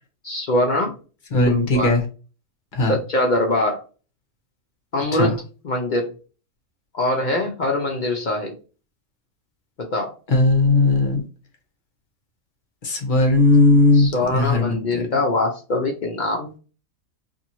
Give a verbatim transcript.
स्वर्ण स्वर्ण ठीक है। गुम्फा, हाँ। सच्चा दरबार, अच्छा। अमृत मंदिर, और है हर मंदिर साहिब। बताओ। अ, स्वर्ण या स्वर्ण मंदिर हरमंदिर। का वास्तविक नाम।